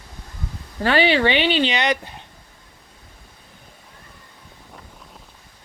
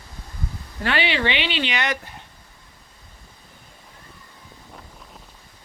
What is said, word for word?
It's not even raining yet.